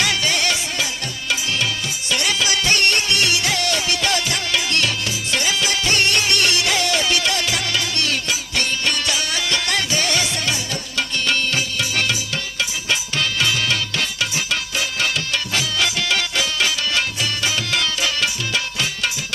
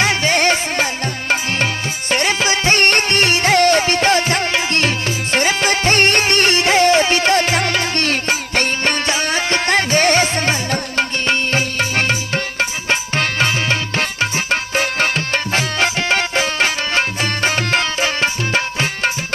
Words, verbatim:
(no speech)